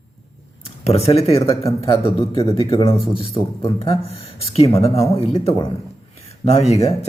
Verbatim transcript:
ಪ್ರಚಲಿತ ಇರತಕ್ಕಂಥದ್ದು ದುಃಖ ಗತಿಕಗಳನ್ನು ಸೂಚಿಸುವಂಥ ಸ್ಕೀಮನ್ನು ನಾವು ಇಲ್ಲಿ ತಗೊಳ್ಳೋಣ. ನಾವೀಗ